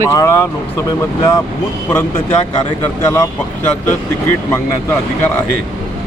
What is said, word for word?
माळा लोकसभेमधल्या बूथपर्यंतच्या कार्यकर्त्याला पक्षाचं तिकीट मागण्याचा अधिकार आहे.